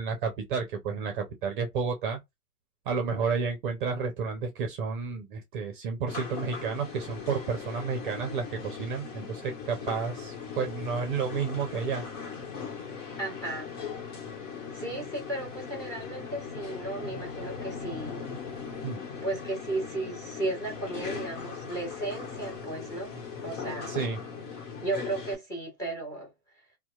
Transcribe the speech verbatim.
en la capital, que pues en la capital que es Bogotá, a lo mejor allá encuentras restaurantes que son este, cien por ciento mexicanos, que son por personas mexicanas las que cocinan, entonces capaz pues no es lo mismo que allá. Ajá. Sí, sí, pero pues generalmente sí, ¿no? Me imagino que sí, pues que sí, sí, sí es la comida, digamos, la esencia, pues, ¿no? O sea, sí, yo sí. creo que sí, pero